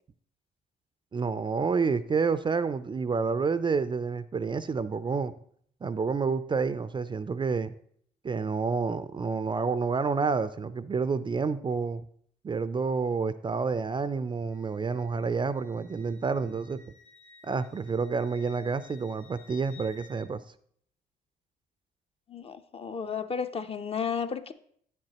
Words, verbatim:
No, y es que, o sea, como t- igual hablo desde, desde mi experiencia y tampoco, tampoco me gusta ahí, no sé, siento que, que no, no, no hago, no gano nada, sino que pierdo tiempo, pierdo estado de ánimo, me voy a enojar allá porque me atienden tarde, entonces, ah, prefiero quedarme aquí en la casa y tomar pastillas y esperar que se me pase. No joda, pero estás en nada, porque